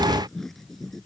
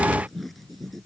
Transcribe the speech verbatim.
(no speech)